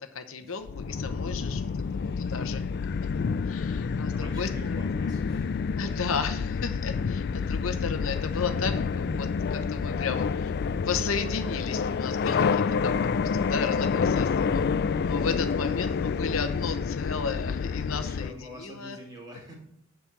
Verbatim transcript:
такая деребенку и самой же туда же. А с другой стороны... Да. А с другой стороны, это было так, вот как-то мы прямо посоединились. У нас были какие-то там всегда разногласия. Но в этот момент мы были одно целое, и нас соединило.